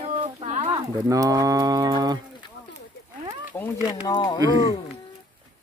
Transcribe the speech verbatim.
Được nó. Cũng chuyện nó.